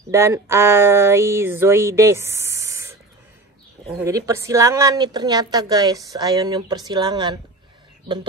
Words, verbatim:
dan Aizoides. Jadi persilangan nih ternyata guys, ionium persilangan. Bentuk